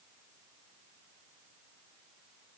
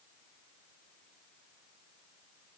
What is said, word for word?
(no speech)